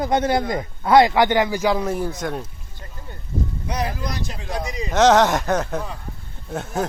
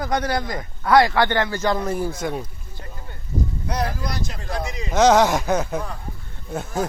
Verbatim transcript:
Kadir emmi. Hay Kadir emmi canını yiyeyim senin. Pehlivan çapı. He he.